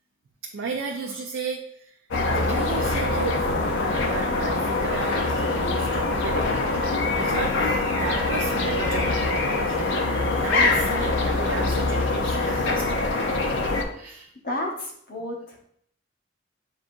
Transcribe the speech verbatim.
My dad used to say, uh, "Do you settle for a four times the cost of living?" So that was literally nice when you have such a close friend as well. That's both